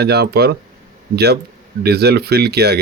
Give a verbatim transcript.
जहाँ पर जब डीजल फिल किया गया